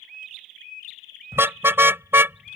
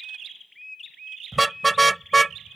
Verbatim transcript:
(no speech)